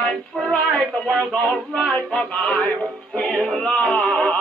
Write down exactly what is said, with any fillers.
I'm right, the world's all right, 'cause I'm in love.